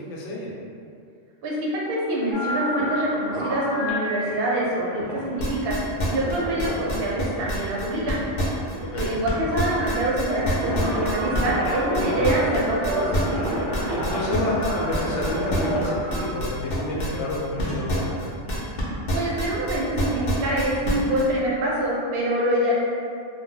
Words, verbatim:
¿Qué sé? Pues fíjate si mencionan fuentes reconocidas como universidades o revistas científicas y otros medios oficiales también las citan. El lenguaje es demasiado generalista es una idea hacerlo todo sentido. No se trata a veces de ser un lenguaje científico, que tiene claro mucho. Pues ver una revista científica es un buen primer paso, pero lo ideal